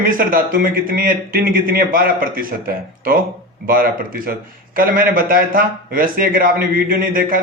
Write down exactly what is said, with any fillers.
मिश्र धातु में कितनी है, टिन कितनी है, बारह प्रतिशत है, तो बारह प्रतिशत। कल मैंने बताया था, वैसे अगर आपने वीडियो नहीं देखा